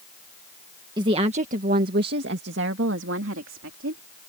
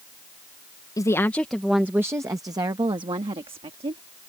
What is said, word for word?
Is the object of one's wishes as desirable as one had expected?